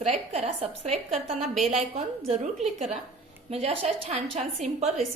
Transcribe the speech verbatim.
Subscribe करा. Subscribe करताना bell icon जरूर क्लिक करा, म्हणजे अशा छान छान सिंपल रेसिपी